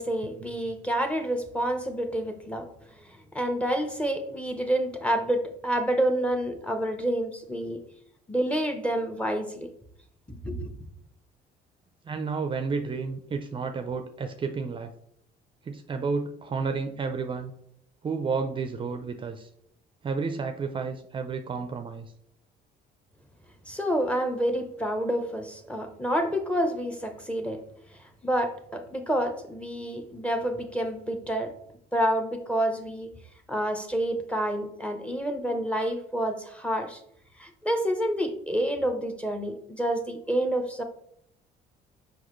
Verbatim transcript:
say we carried responsibility with love. And I'll say we didn't abd- abandon our dreams, we delayed them wisely. And now, when we dream, it's not about escaping life, it's about honoring everyone who walked this road with us. Every sacrifice, every compromise. So I'm very proud of us, uh, not because we succeeded, but uh, because we never became bitter, proud because we uh, stayed kind, and even when life was harsh. This isn't the end of the journey, just the end of